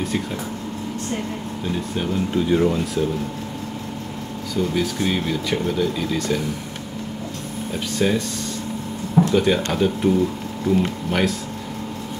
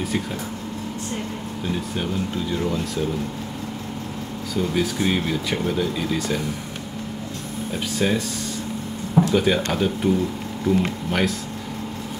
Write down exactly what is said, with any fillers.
twenty-six है twenty-seven two zero one seven. So basically we'll check whether it is an abscess, because there are other two two mice